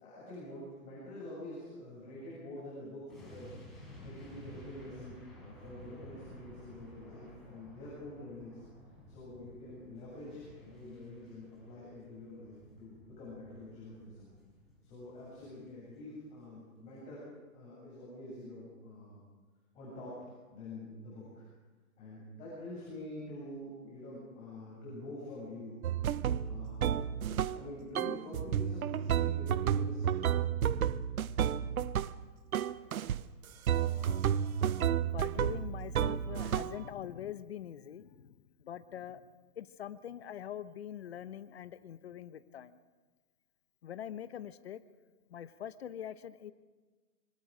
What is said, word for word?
Uh, I think what mentor is always uh, rated more than a book. Uh, from their own learnings, so you can leverage those learnings and apply it in your life to become a better version of yourself. So absolutely, I feel uh, mentor uh, is always, you know, uh, on top than the book, and that brings me to, you know, uh, to know from you. Been easy, but uh, it's something I have been learning and improving with time. When I make a mistake, my first reaction is